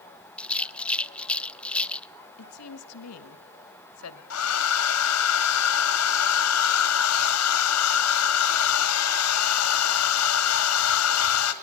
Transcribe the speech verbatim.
It seems to me, said...